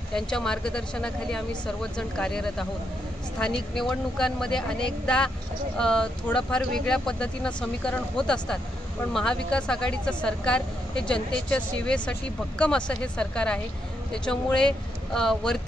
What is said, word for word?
त्यांच्या मार्गदर्शनाखाली आम्ही सर्वच जण कार्यरत आहोत। स्थानिक निवडणुकांमध्ये अनेकदा थोडंफार वेगळ्या पद्धतीनं समीकरण होत असतात, पण महाविकास आघाडीचं सरकार हे जनतेच्या सेवेसाठी भक्कम असं हे सरकार आहे। त्याच्यामुळे वरती